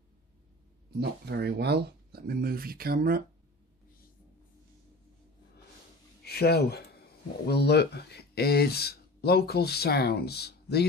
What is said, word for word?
Not very well. Let me move your camera. So, what we'll look is local sounds. These